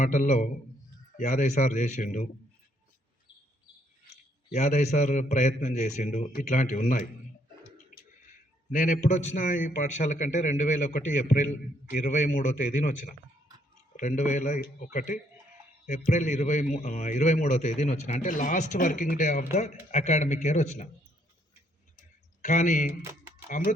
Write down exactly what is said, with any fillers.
మాటల్లో యాదయ్య సార్ చేసిండు, యాదయ్య సార్ ప్రయత్నం చేసిండు, ఇట్లాంటివి ఉన్నాయి. నేను ఎప్పుడొచ్చినా ఈ పాఠశాల కంటే రెండు వేల ఒకటి ఏప్రిల్ ఇరవై మూడో తేదీన వచ్చిన రెండు వేల ఒకటి ఏప్రిల్ ఇరవై ఇరవై మూడో తేదీన వచ్చిన అంటే last working day of the academic year వచ్చిన. కానీ అమృత